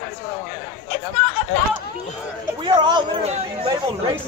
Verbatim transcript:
It's not about being. We are all literally labeled racist.